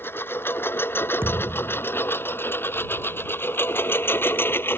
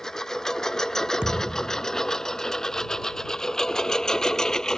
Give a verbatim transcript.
(no speech)